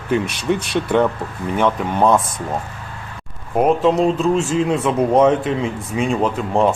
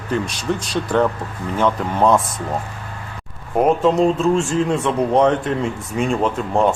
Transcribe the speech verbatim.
тим швидше треба міняти масло. Тому, друзі, не забувайте змінювати масло.